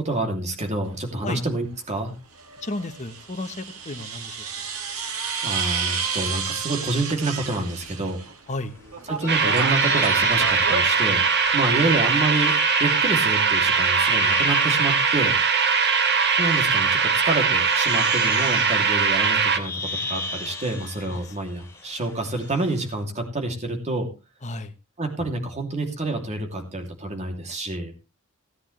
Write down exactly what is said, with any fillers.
ことがあるんですけど、ちょっとはい。話してもいいですか？もちろんです。相談したいことというのは何でしょうか？あーえっと、なんかすごい個人的なことなんですけど、はい。最近なんかいろんなことが忙しかったりして、まあ家であんまりゆっくりするっていう時間がすごいなくなってしまって、なんですかね、結構疲れてしまってるのも、やっぱり家でやらなきゃいけないこととかあったりして、まあそれを、まあいいや、消化するために時間を使ったりしてると、はい。まあやっぱりなんか本当に疲れが取れるかって言われると取れないですし、